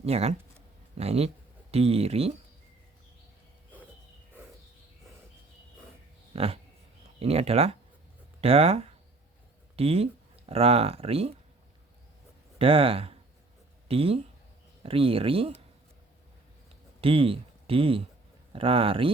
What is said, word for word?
ya kan? Nah, ini diri. Nah, ini adalah da, di, ra, ri, da, di, ri, ri, di, di, ra, ri,